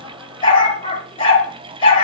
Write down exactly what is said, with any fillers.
(no speech)